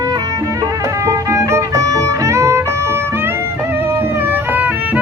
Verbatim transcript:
(no speech)